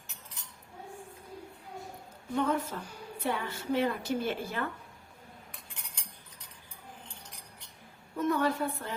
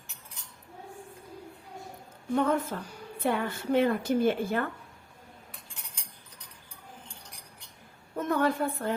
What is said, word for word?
مغرفه تاع خميره كيميائيه ومغرفه صغيره